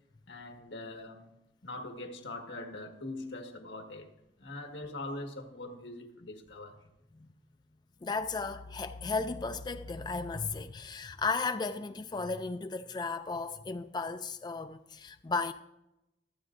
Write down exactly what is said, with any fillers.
and uh, not to get started uh, too stressed about it. Uh, there's always some more music to discover. That's a he- healthy perspective, I must say. I have definitely fallen into the trap of impulse um, buying